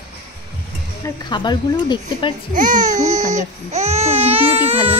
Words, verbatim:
আর খাবারগুলোও দেখতে পাচ্ছেন ভীষণ কালারফুল। তো ভিডিওটি ভালো